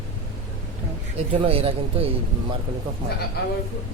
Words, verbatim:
এর জন্য এরা কিন্তু এই মার্কোনিকভ মারে।